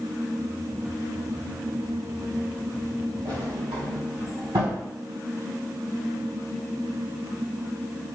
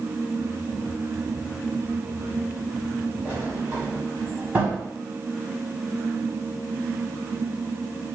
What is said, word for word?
(no speech)